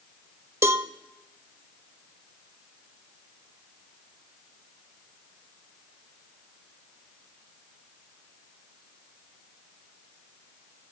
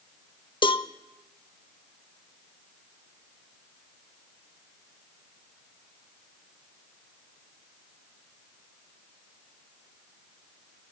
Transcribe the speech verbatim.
(no speech)